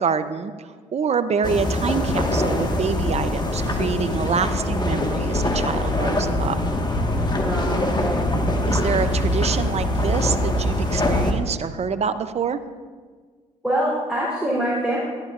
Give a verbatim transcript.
garden, or bury a time capsule with baby items, creating a lasting memory as the child grows up. Is there a tradition like this that you've experienced or heard about before? Well, actually, my family